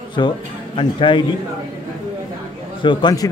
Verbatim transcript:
So untidy. So consider